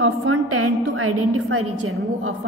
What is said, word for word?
often tend to identify region, वो often